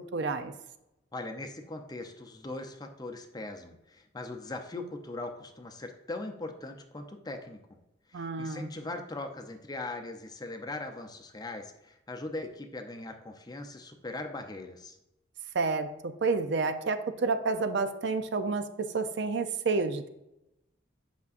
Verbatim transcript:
culturais? Olha, nesse contexto, os dois fatores pesam, mas o desafio cultural costuma ser tão importante quanto o técnico. Ah, Incentivar trocas entre áreas e celebrar avanços reais ajuda a equipe a ganhar confiança e superar barreiras. certo. Pois é, aqui a cultura pesa bastante, algumas pessoas têm receio de